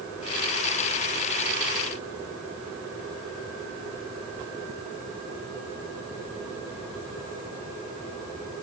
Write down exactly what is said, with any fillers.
(no speech)